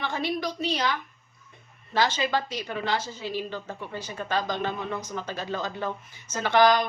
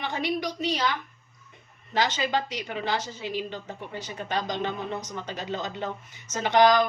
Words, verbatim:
Nakanindot niya, na siya'y bati, pero na siya siya nindot, dako kay siya katabang na mo, no, sa matag adlaw-adlaw. So, naka